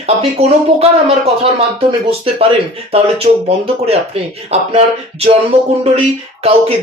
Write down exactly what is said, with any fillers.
আপনি কোনো প্রকার আমার কথার মাধ্যমে বুঝতে পারেন, তাহলে চোখ বন্ধ করে আপনি আপনার জন্মকুণ্ডলী কাউকে